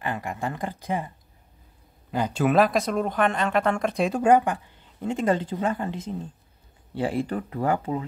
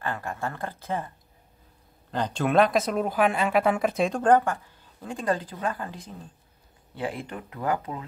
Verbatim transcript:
angkatan kerja. Nah, jumlah keseluruhan angkatan kerja itu berapa? Ini tinggal dijumlahkan di sini, yaitu dua puluh